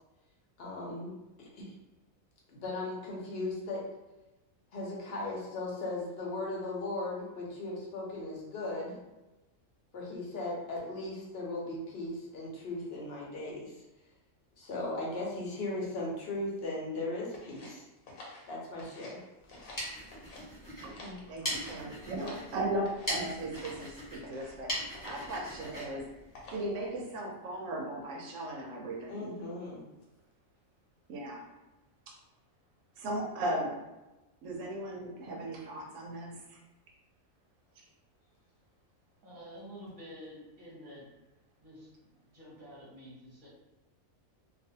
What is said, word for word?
Um, but I'm confused that Hezekiah still says, the word of the Lord which you have spoken is good, for he said, at least there will be peace and truth in my days. So I guess he's hearing some truth and there is peace. That's my share. Thank you so much. Yeah. I love Francis to speak to this, but my question is, did he make himself vulnerable by showing him everything? Mm-hmm. Yeah. So, uh, does anyone have any thoughts on this? Uh, a little bit in that this jumped out at me. Just that